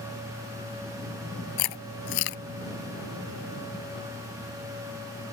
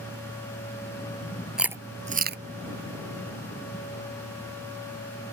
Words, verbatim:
(no speech)